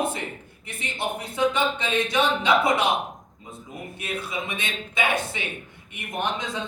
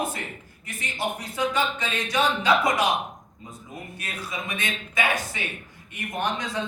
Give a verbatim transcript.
से किसी ऑफिसर का कलेजा न फटा, मजलूम के खरमने तैश से ईवान में